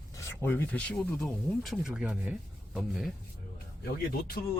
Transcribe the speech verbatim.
어, 여기 대시보드도 엄청 저기 하네. 넓네. 여기 노트북